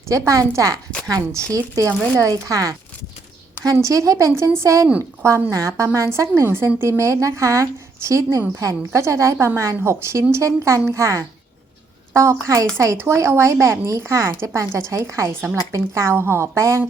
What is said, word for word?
เจ๊ปานจะหั่นชีสเตรียมไว้เลยค่ะหั่นชีสให้เป็นเส้นๆความหนาประมาณสักหนึ่งเซนติเมตรนะคะชีสหนึ่งแผ่นก็จะได้ประมาณหกชิ้นเช่นกันค่ะตอกไข่ใส่ถ้วยเอาไว้แบบนี้ค่ะเจ๊ปานจะใช้ไข่สำหรับเป็นกาวห่อแป้ง